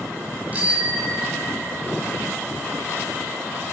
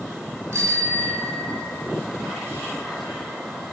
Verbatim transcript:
(no speech)